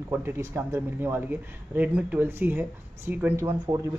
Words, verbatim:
Quantities के अंदर मिलने वाली है। रेडमी ट्वेल्व सी है, C twenty one four G B